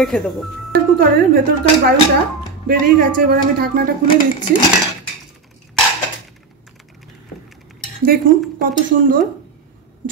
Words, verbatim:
রেখে দেবো। কুকারের ভেতরকার বায়ুটা বেরিয়ে গেছে, এবার আমি ঢাকনাটা খুলে দিচ্ছি। দেখুন কত সুন্দর